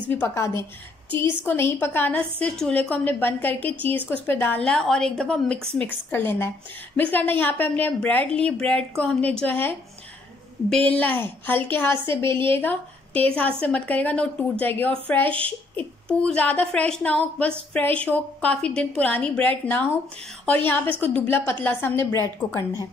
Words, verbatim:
भी पका दें। चीज़ को नहीं पकाना, सिर्फ चूल्हे को हमने बंद करके चीज़ को उस पर डालना है और एक दफ़ा मिक्स मिक्स कर लेना है। मिक्स करना, यहाँ पे हमने ब्रेड ली, ब्रेड को हमने जो है बेलना है, हल्के हाथ से बेलिएगा, तेज़ हाथ से मत करेगा ना, टूट जाएगी। और फ्रेश, ज़्यादा फ्रेश ना हो, बस फ्रेश हो, काफ़ी दिन पुरानी ब्रेड ना हो। और यहाँ पे इसको दुबला पतला सा हमने ब्रेड को करना है।